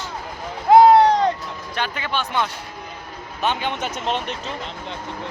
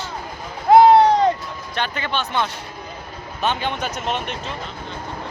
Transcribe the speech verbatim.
চার থেকে পাঁচ মাস। দাম কেমন যাচ্ছেন বলেন তো একটু?